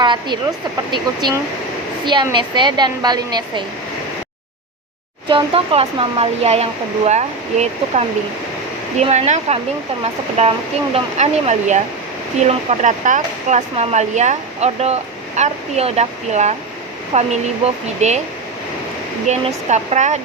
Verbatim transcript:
Paratirus seperti kucing Siamese dan Balinese. Contoh kelas mamalia yang kedua yaitu kambing, di mana kambing termasuk ke dalam kingdom Animalia. Filum Chordata, kelas mamalia, ordo Artiodactyla, famili Bovidae, genus Capra.